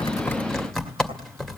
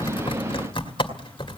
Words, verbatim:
(no speech)